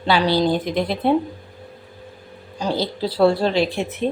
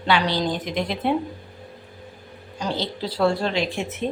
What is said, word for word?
নামিয়ে নিয়েছি। দেখেছেন আমি একটু ঝোল ঝোল রেখেছি।